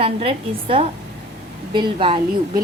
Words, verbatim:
hundred is the bill value. Bill